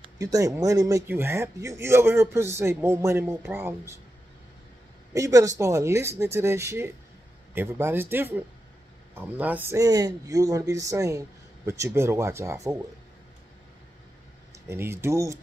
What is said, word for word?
You think money make you happy? You, you ever heard a person say more money, more problems? Man, you better start listening to that shit. Everybody's different. I'm not saying you're going to be the same, but you better watch out for it. And these dudes